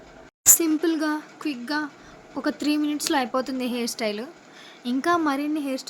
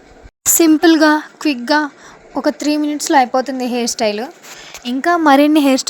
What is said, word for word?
సింపుల్గా క్విక్గా ఒక త్రీ మినిట్స్లో అయిపోతుంది హెయిర్ స్టైల్. ఇంకా మరిన్ని హెయిర్ స్టైల్